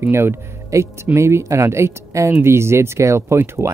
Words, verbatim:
node eight, maybe around eight, and the Z scale zero point one.